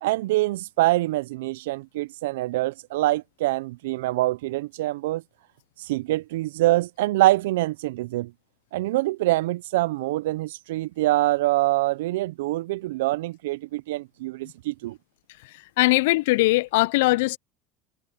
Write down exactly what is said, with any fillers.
and they inspire imagination. Kids and adults alike can dream about hidden chambers, secret treasures, and life in ancient Egypt. And you know, the pyramids are more than history, they are uh, really a doorway to learning, creativity, and curiosity too. And even today, archaeologists